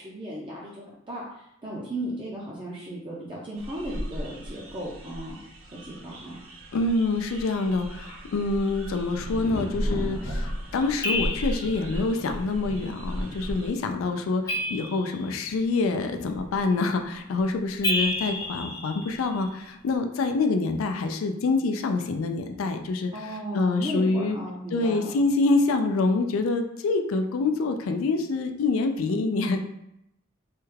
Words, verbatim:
失业压力就很大。但我听你这个好像是一个比较健康的一个结构啊和计划啊。嗯，是这样的，嗯，怎么说呢？就是当时我确实也没有想那么远啊，就是没想到说以后什么失业怎么办呢？然后是不是贷款还不上啊？那在那个年代还是经济上行的年代，就是哦，呃，属那会儿于哈，明白对欣了。欣向荣，觉得这个工作肯定是一年比一年